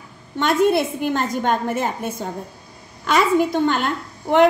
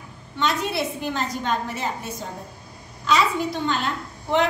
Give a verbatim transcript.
माझी रेसिपी माझी बागमध्ये आपले स्वागत। आज मी तुम्हाला